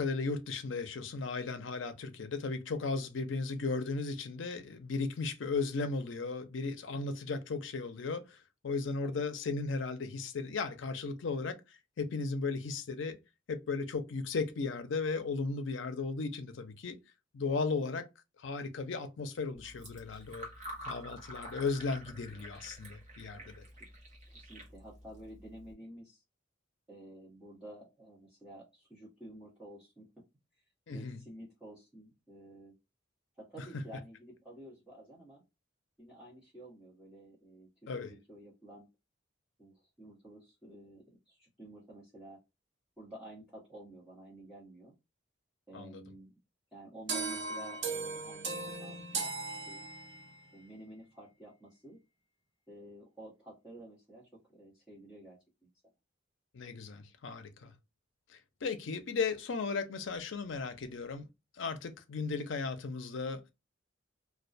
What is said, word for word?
kadarıyla yurt dışında yaşıyorsun, ailen hala Türkiye'de. Tabii ki çok az birbirinizi gördüğünüz için de birikmiş bir özlem oluyor. Biri anlatacak çok şey oluyor. O yüzden orada senin herhalde hisleri, yani karşılıklı olarak hepinizin böyle hisleri hep böyle çok yüksek bir yerde ve olumlu bir yerde olduğu için de tabii ki doğal olarak harika bir atmosfer oluşuyordur herhalde o kahvaltılarda. Özlem gideriliyor aslında bir yerde de. Kesinlikle. Hatta böyle denemediğimiz e, burada e, mesela sucuklu yumurta olsun, Hı e, hı. simit olsun. E, ta, tabii ki yani gidip alıyoruz bazen ama yine aynı şey olmuyor. Böyle e, Tabii. Türkiye'deki o yapılan e, yumurtalı su- e, sucuklu yumurta mesela burada aynı tat olmuyor. Bana aynı gelmiyor. E, Anladım. Yani onların mesela e, annemin sağ olsun yapması, e, menemeni farklı yapması e, o tatları da mesela çok e, sevdiriyor gerçekten insan. Ne güzel, harika. Peki bir de son olarak mesela şunu merak ediyorum. Artık gündelik hayatımızda